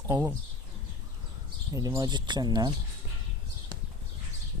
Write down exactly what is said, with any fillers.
Oğlum elimi acıtacaksın lan.